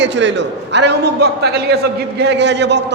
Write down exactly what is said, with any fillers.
চলে এলো, আরে অমুক বক্তাকে নিয়ে সব গীত গেয়ে গেয়ে যে বক্তা